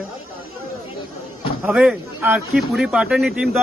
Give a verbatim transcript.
હવે આજથી પૂરી પાટણની ટીમ